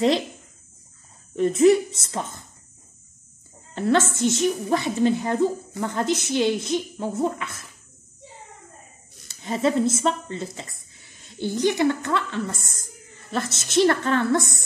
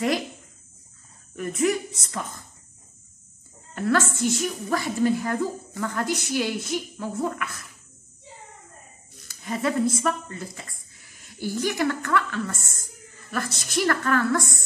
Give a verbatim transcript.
c'est du sport. النص يجي واحد من هادو، ما غاديش يجي موضوع اخر. هذا بالنسبه للتكست. اللي كنقرا النص راه تشكي نقرا النص